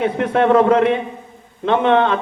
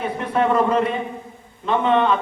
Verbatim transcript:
S P ಸಾಹೇಬ್ರೊಬ್ರಿ ನಮ್ಮ